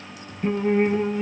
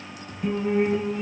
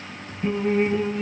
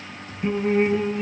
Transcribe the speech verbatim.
(no speech)